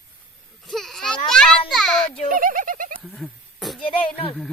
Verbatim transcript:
Sarapan tujuh. Jadi Nur.